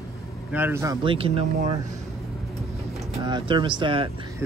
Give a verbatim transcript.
Rider's not blinking no more. Uh, thermostat